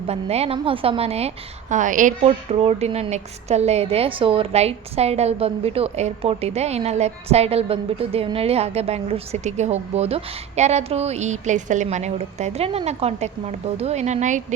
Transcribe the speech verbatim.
ಬಂದೆ. ನಮ್ಮ ಹೊಸ ಮನೆ ಏರ್ಪೋರ್ಟ್ ರೋಡಿನ ನೆಕ್ಸ್ಟಲ್ಲೇ ಇದೆ. ಸೊ ರೈಟ್ ಸೈಡಲ್ಲಿ ಬಂದುಬಿಟ್ಟು ಏರ್ಪೋರ್ಟ್ ಇದೆ, ಇನ್ನು ಲೆಫ್ಟ್ ಸೈಡಲ್ಲಿ ಬಂದುಬಿಟ್ಟು ದೇವನಹಳ್ಳಿ ಹಾಗೆ ಬ್ಯಾಂಗ್ಳೂರು ಸಿಟಿಗೆ ಹೋಗ್ಬೋದು. ಯಾರಾದರೂ ಈ ಪ್ಲೇಸಲ್ಲಿ ಮನೆ ಹುಡುಕ್ತಾ ಇದ್ದರೆ ನನ್ನ ಕಾಂಟ್ಯಾಕ್ಟ್ ಮಾಡ್ಬೋದು. ಇನ್ನು ನೈಟ್